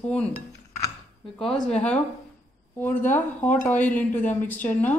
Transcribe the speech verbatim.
spoon, because we have poured the hot oil into the mixture now.